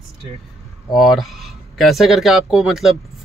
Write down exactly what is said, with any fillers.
और कैसे करके आपको मतलब